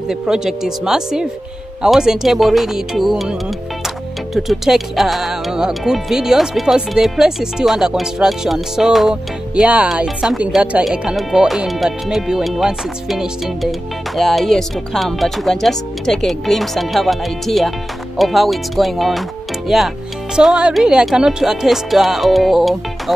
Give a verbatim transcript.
The project is massive. I wasn't able really to um, to, to take uh, good videos because the place is still under construction. So yeah, it's something that I, I cannot go in, but maybe when once it's finished in the uh, years to come. But you can just take a glimpse and have an idea of how it's going on. Yeah, so I really I cannot attest uh, or